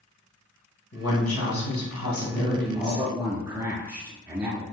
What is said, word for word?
One chassis possibility all but one crashed, and now